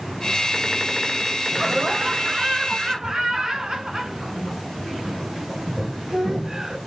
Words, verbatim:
(no speech)